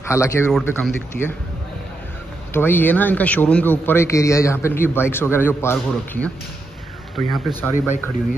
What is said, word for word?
हालांकि अभी रोड पे कम दिखती है। तो भाई ये ना इनका शोरूम के ऊपर एक एरिया है जहाँ पे इनकी बाइक्स वगैरह जो पार्क हो रखी हैं। तो यहाँ पे सारी बाइक खड़ी हुई हैं।